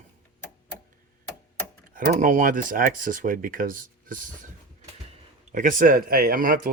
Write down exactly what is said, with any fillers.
I don't know why this acts this way, because this, like I said, hey, I'm gonna have to